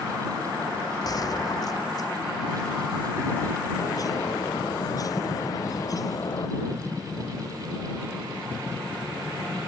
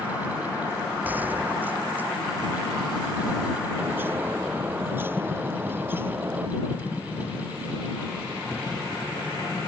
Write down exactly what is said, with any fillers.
(no speech)